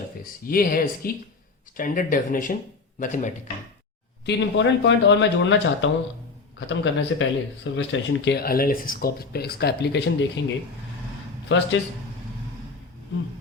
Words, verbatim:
Surface. ये है इसकी स्टैंडर्ड डेफिनेशन मैथमेटिकली। तीन इंपॉर्टेंट पॉइंट और मैं जोड़ना चाहता हूँ ख़त्म करने से पहले सरफेस टेंशन के एनालिसिस को, इसका एप्लीकेशन देखेंगे। First is